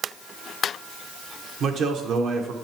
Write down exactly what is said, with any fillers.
Much else though I have